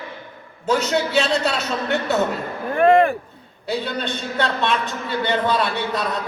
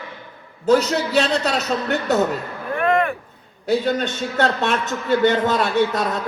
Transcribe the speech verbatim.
বৈষয়িক জ্ঞানে তারা সমৃদ্ধ হবে। এই জন্য শিক্ষার পাঠ চুক্তি বের হওয়ার আগেই তার হাতে